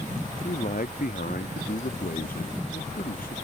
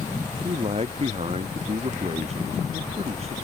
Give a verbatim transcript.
He lagged behind to do the blazing and couldn't